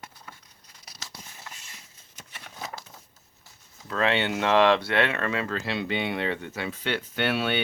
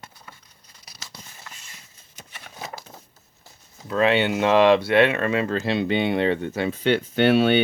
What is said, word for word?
Brian Knobbs. I didn't remember him being there at the time. Fit Finley.